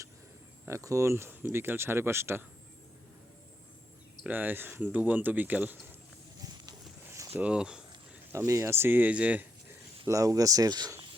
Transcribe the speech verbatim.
এখন বিকাল সাড়ে পাঁচটা, প্রায় ডুবন্ত বিকাল। তো আমি আছি এই যে লাউ গাছের